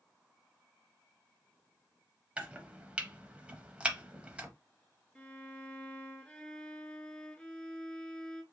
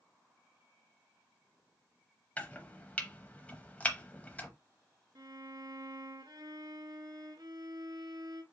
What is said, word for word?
(no speech)